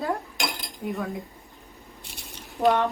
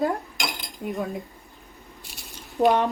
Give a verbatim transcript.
ఇదిగోండి వాము